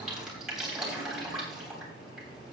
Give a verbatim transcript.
(no speech)